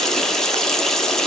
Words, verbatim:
(no speech)